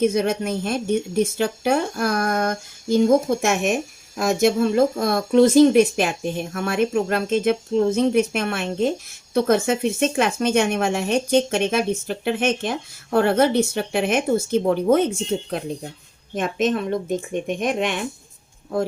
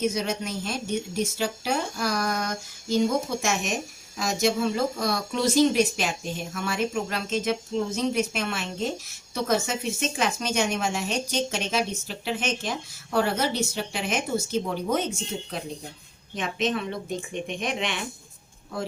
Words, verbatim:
की ज़रूरत नहीं है। डिस्ट्रक्टर इन्वोक होता है जब हम लोग क्लोजिंग ब्रेस पे आते हैं। हमारे प्रोग्राम के जब क्लोजिंग ब्रेस पे हम आएंगे तो कर्सर फिर से क्लास में जाने वाला है, चेक करेगा डिस्ट्रक्टर है क्या, और अगर डिस्ट्रक्टर है तो उसकी बॉडी वो एग्जीक्यूट कर लेगा। यहाँ पे हम लोग देख लेते हैं रैम